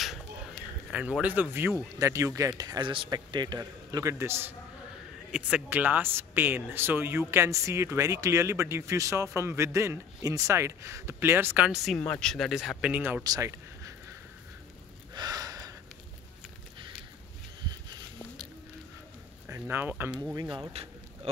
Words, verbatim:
And what is the view that you get as a spectator? Look at this. It's a glass pane, so you can see it very clearly, but if you saw from within, inside, the players can't see much that is happening outside. And now I'm moving out.